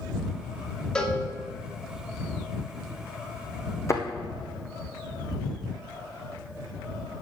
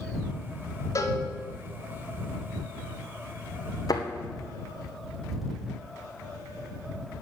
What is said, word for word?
(no speech)